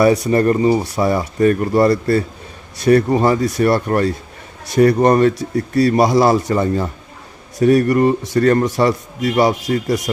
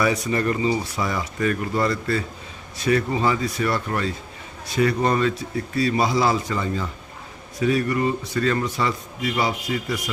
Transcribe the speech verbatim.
ਇਸ ਨਗਰ ਨੂੰ ਵਸਾਇਆ ਅਤੇ ਗੁਰਦੁਆਰੇ 'ਤੇ ਛੇ ਖੂਹਾਂ ਦੀ ਸੇਵਾ ਕਰਵਾਈ। ਛੇ ਖੂਹਾਂ ਵਿੱਚ ਇੱਕੀ ਮਹਲਾਂ ਚਲਾਈਆਂ। ਸ੍ਰੀ ਗੁਰੂ ਸ੍ਰੀ ਅੰਮ੍ਰਿਤਸਰ ਦੀ ਵਾਪਸੀ ਅਤੇ